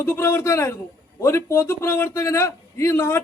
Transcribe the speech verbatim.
പൊതുപ്രവർത്തകനായിരുന്നു. ഒരു പൊതുപ്രവർത്തകന് ഈ നാട്ടിൽ